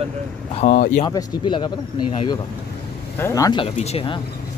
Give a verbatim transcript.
हाँ यहाँ पे एस टी पी लगा, पता नहीं हाईवे का प्लांट लगा पीछे। हाँ